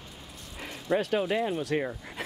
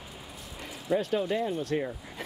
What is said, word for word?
Resto Dan was here.